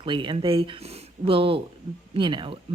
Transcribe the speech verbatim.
and they will, you know,